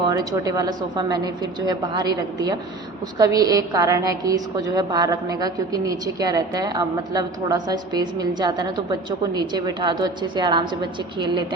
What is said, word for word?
और छोटे वाला सोफ़ा मैंने फिर जो है बाहर ही रख दिया। उसका भी एक कारण है कि इसको जो है बाहर रखने का, क्योंकि नीचे क्या रहता है, अब मतलब थोड़ा सा स्पेस मिल जाता है ना, तो बच्चों को नीचे बैठा दो, अच्छे से आराम से बच्चे खेल लेते हैं।